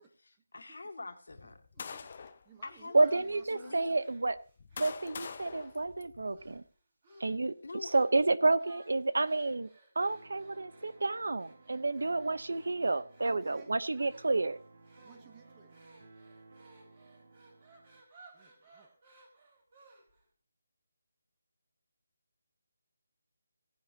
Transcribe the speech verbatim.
I have rocks in it. You might well, didn't you just say it? What? Well, see, you said it wasn't broken, and you. No. So is it broken? Is it? I mean, okay. Well, then sit down and then do it once you heal. There okay. we go. Once you get cleared. Once you get cleared.